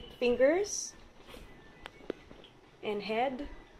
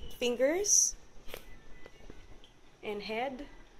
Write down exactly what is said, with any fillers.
fingers and head.